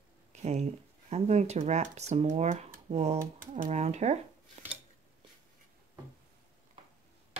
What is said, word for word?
Okay, I'm going to wrap some more wool around her.